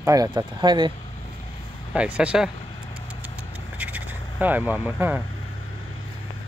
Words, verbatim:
Haydi tata, haydi. Haydi Sasha. Haydi Muhammed, ha.